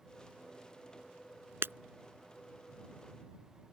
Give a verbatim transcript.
(no speech)